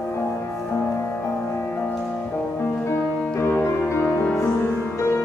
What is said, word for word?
(no speech)